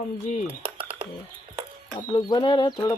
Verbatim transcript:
जी आप लोग बने रहे थोड़ा